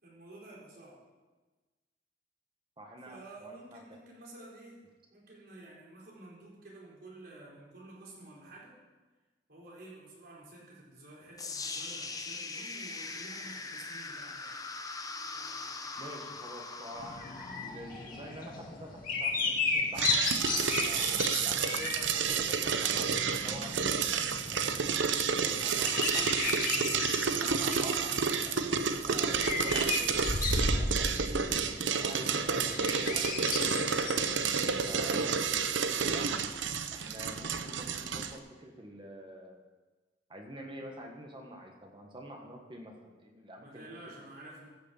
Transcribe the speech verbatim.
الموضوع ده هيبقى صعب. فاحنا فممكن ممكن مثلا ايه، ممكن يعني ناخد مندوب كده من كل من كل قسم ولا حاجه، هو ايه مسؤول عن سكه الديزاين، حته الديزاين الشركه دي، وكلنا احنا في التصميم بتاعها. ماشي خلاص. الديزاين انا خدت ده تحت عايزين نعمل ايه؟ بس عايزين نصنع. عايز طب هنصنع هنروح فين مثلا؟ ايه الاماكن؟ ما تقلقش انا عارف